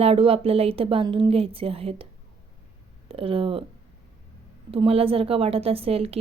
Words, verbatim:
लाडू आपल्याला इथे बांधून घ्यायचे आहेत. तर तुम्हाला जर का वाटत असेल की